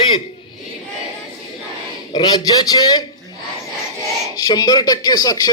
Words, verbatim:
राज्याचे शंभर टक्के साक्षर